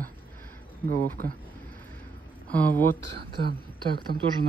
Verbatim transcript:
головка. А вот, да, так, там тоже